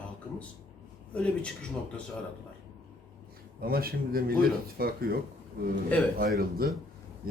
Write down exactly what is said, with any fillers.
halkımız. Öyle bir çıkış noktası aradılar. Ama şimdi de Millet Buyurun. İttifakı yok. Ee, evet. Ayrıldı.